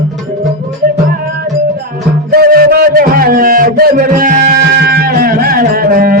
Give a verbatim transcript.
गजरा